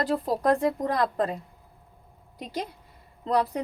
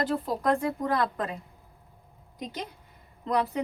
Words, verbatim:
जो फोकस है पूरा आप पर है, ठीक है, वो आपसे